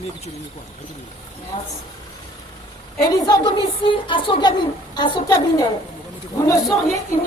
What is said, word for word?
Élise à domicile à son cabinet. À son cabinet. Vous ne sauriez